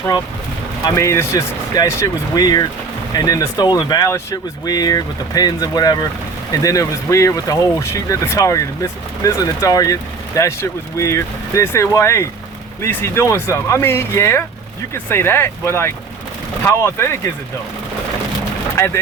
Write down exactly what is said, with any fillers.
Trump, I mean, it's just, that shit was weird. And then the stolen ballot shit was weird with the pins and whatever. And then it was weird with the whole shooting at the target and miss, missing the target. That shit was weird. And they say, well, hey, at least he's doing something. I mean, yeah, you can say that, but like, how authentic is it though? At the